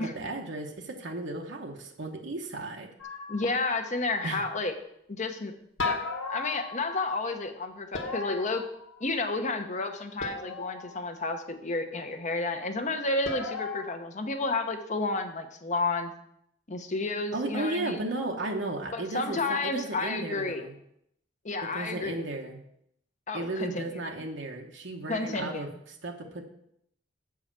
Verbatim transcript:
the address, it's a tiny little house on the east side. Yeah, it's in their house. Like, just, I mean, that's not always like on purpose, because like, low, you know, we kind of grow up sometimes like going to someone's house with your, you know, your hair done, and sometimes it is like super professional. Some people have like full on like salons and studios. Oh, you know oh yeah, I mean? But no, I know. But it sometimes I agree. There. Yeah, it I agree. In there. Oh, it literally continue. Does not end there. She ran out of stuff to put